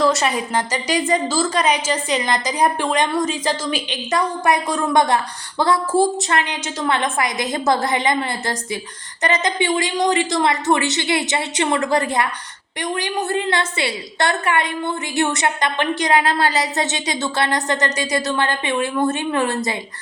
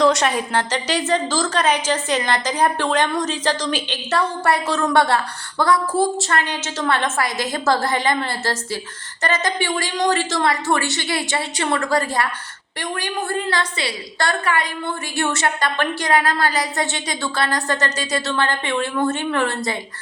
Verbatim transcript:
दोष आहेत ना तर ते जर दूर करायचे असेल ना तर ह्या पिवळ्या मोहरीचा तुम्ही एकदा उपाय करून बघा बघा खूप छान याचे तुम्हाला फायदे हे बघायला मिळत असतील. तर आता पिवळी मोहरी तुम्हाला थोडीशी घ्यायची आहे, चिमूटभर घ्या. पिवळी मोहरी नसेल तर काळी मोहरी घेऊ शकता, पण किराणा मालाचं जे ते दुकान असतं तर तिथे तुम्हाला पिवळी मोहरी मिळून जाईल.